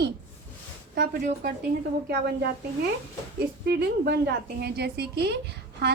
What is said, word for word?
का प्रयोग करते हैं तो वो क्या बन जाते हैं, स्त्रीलिंग बन जाते हैं। जैसे कि